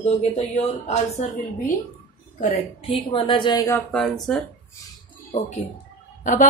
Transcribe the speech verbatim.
दोगे तो your answer will be correct, ठीक माना जाएगा आपका आंसर। ओके, अब आप